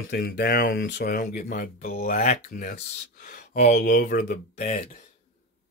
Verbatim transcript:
something down so I don't get my blackness all over the bed.